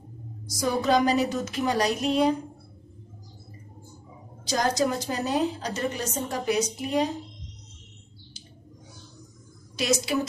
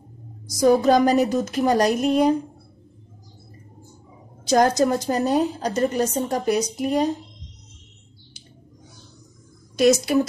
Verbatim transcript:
सौ ग्राम मैंने दूध की मलाई ली है। चार चम्मच मैंने अदरक लहसुन का पेस्ट लिया है। टेस्ट के